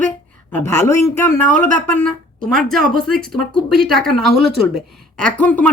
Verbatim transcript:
আর ভালো ইনকাম না হলো ব্যাপার না, তোমার যা অবস্থা দেখছি তোমার খুব বেশি টাকা না হলেও চলবে, এখন তোমার